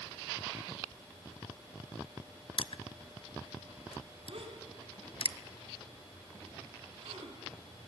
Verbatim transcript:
(no speech)